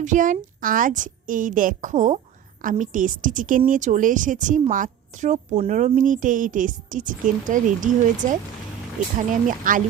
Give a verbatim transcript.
Everyone, আজ এই দেখো আমি টেস্টি চিকেন নিয়ে চলে এসেছি। মাত্র পনেরো মিনিটে এই টেস্টি চিকেনটা রেডি হয়ে যায়। এখানে আমি আলু